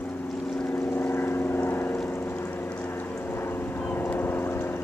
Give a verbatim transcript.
(no speech)